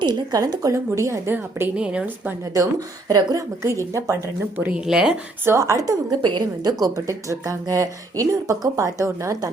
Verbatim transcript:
போட்டியில் கலந்து கொள்ள முடியாது அப்படின்னு அனௌன்ஸ் பண்ணதும் ரகுராமுக்கு என்ன பண்ணுறன்னு புரியல. ஸோ அடுத்தவங்க பேரை வந்து கூப்பிட்டுட்டு இருக்காங்க. இன்னொரு பக்கம் பார்த்தோன்னா